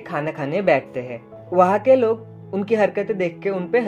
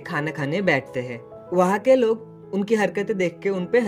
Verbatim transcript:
खाना खाने बैठते हैं। वहाँ के लोग उनकी हरकतें देख के उन पे